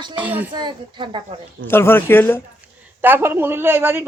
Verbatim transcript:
আসলেই হচ্ছে ঠান্ডা পড়ে। তারপরে কি হলো? তারপর মনে হলো এবারই